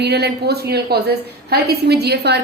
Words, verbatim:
renal and post renal causes, हर किसी में GFR